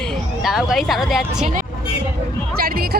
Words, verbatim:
দাঁড়াও গাইস, আরো দেখাচ্ছি। চারিদিকে